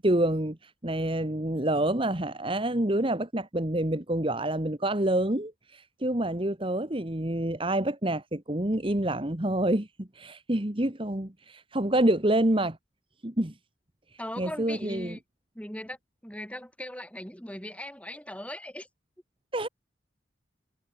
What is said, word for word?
trường này, lỡ mà hả đứa nào bắt nạt mình thì mình còn dọa là mình có anh lớn, chứ mà như tớ thì ai bắt nạt thì cũng im lặng thôi chứ không không có được lên mặt. Tớ Ngày còn xưa bị thì vì người ta người ta kêu lại đánh bởi vì em của anh tớ ấy.